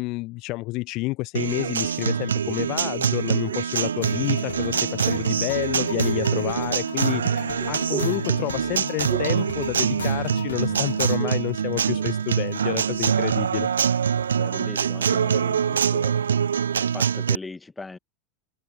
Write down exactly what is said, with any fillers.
mhmm, diciamo così, cinque sei mesi mi scrive sempre: "Come va? Aggiornami un po' sulla tua vita, cosa stai facendo di bello, vienimi a trovare." Quindi ha comunque trova sempre il tempo da dedicarci nonostante ormai non siamo più suoi studenti, è una cosa incredibile. Bellissimo anche il fatto che lei ci pen